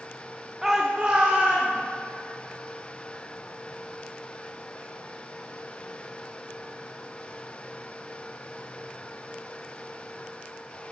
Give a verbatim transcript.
(no speech)